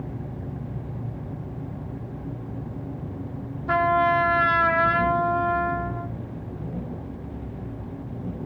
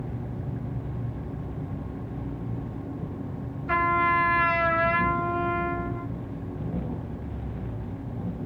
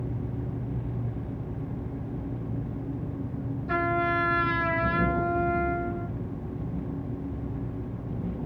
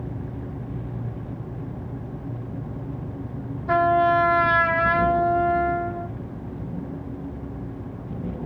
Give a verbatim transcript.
(no speech)